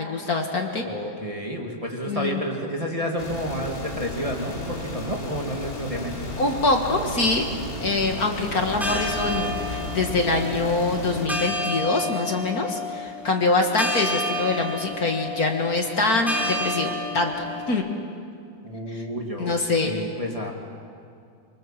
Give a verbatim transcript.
Me gusta bastante. Okey, uy, pues eso está bien, pero Mm. esas ideas son como más depresivas, ¿no? Un poquito, ¿no? ¿O no necesariamente? Un poco, sí, eh, aunque Carla Morrison desde el año dos mil veintidós, más o menos, cambió bastante su estilo de la música y ya no es tan depresivo, tanto. Uy, No sé. okey, pues, ah